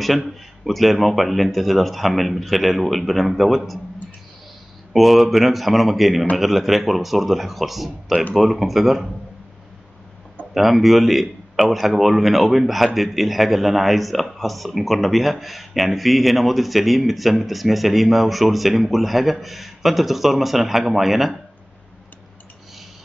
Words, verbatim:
وتلاقي الموقع اللي انت تقدر تحمل من خلاله البرنامج دوت. هو برنامج تحمله مجاني من غير لا كراك ولا باسورد ولا حاجه خالص. طيب بقول له كونفيجر، تمام. بيقول لي اول حاجه بقول له هنا اوبن، بحدد ايه الحاجه اللي انا عايز ابحث مقارنه بيها. يعني في هنا موديل سليم متسمي تسميه سليمه وشغل سليم وكل حاجه، فانت بتختار مثلا حاجه معينه